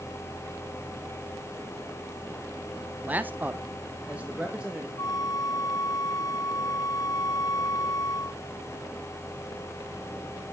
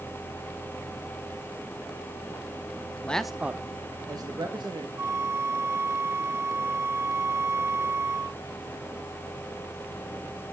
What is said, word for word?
Last autumn, as the representative